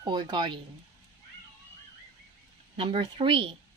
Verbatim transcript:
or guardian. Number three,